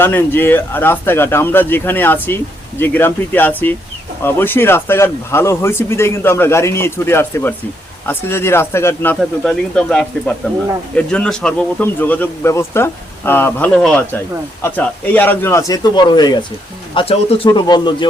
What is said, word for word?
জানেন যে রাস্তাঘাট আমরা যেখানে আছি, যে গ্রামটিতে আছি, অবশ্যই রাস্তাঘাট ভালো হয়েছে বিধায় কিন্তু আমরা গাড়ি নিয়ে ছুটে আসতে পারছি। আজকে যদি রাস্তাঘাট না থাকতো তাহলে কিন্তু আমরা আসতে পারতাম না। এর জন্য সর্বপ্রথম যোগাযোগ ব্যবস্থা ভালো হওয়া চাই। আচ্ছা, এই আরেকজন আছে, এত বড় হয়ে গেছে। আচ্ছা, ও তো ছোট বললো যে